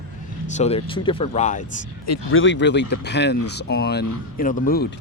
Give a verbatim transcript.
So they're two different rides. It really, really depends on, you know, the mood.